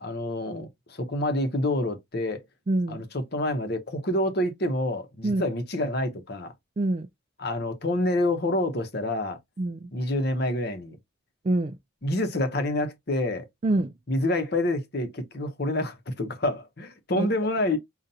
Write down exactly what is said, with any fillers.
あの、そこまで行く道路って、あの、うん。ちょっと前まで国道といっても、う実はん。道がないとか、うん。あの、トンネルを掘ろうとしたら、うん。にじゅうねんまえぐらいに、うん。技術が足りなくて、うん。水がいっぱい出てきて、結局掘れなかったとか、とんでもない